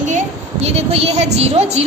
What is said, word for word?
ये देखो ये है जीरो जीरो